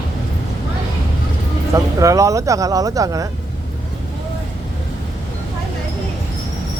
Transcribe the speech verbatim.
เดี๋ยวรอรถจอดกันรอรถจอดกันนะ